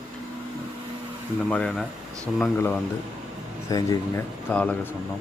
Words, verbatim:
இந்த மாதிரியான சுண்ணங்களை வந்து செஞ்சுக்கங்க. தாளக சுண்ணம்